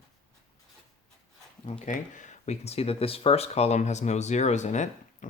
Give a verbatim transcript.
Okay, we can see that this first column has no zeros in it.